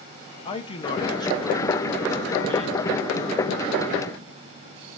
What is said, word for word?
I do not disagree with you.